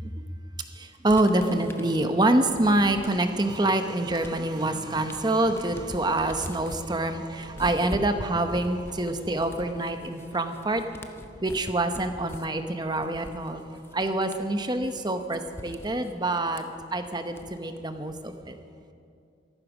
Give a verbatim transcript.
Oh, definitely. Once my connecting flight in Germany was cancelled due to a snowstorm, I ended up having to stay overnight in Frankfurt, which wasn't on my itinerary at all. I was initially so frustrated, but I decided to make the most of it.